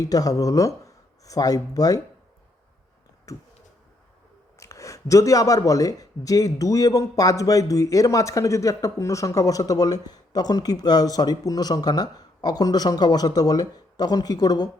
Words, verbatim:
এটা হবে হলো ফাইভ বাই টু। যদি আবার বলে যে দুই এবং পাঁচ বাই দুই এর মাঝখানে যদি একটা পূর্ণ সংখ্যা বসাতে বলে তখন কি, সরি পূর্ণ সংখ্যা না অখণ্ড সংখ্যা বসাতে বলে তখন কি করব,